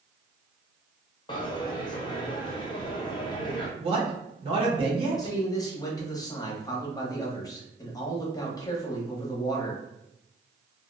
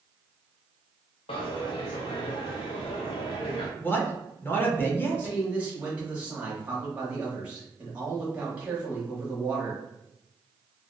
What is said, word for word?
What? Not a bed yet? Saying this, he went to the side, followed by the others, and all looked out carefully over the water.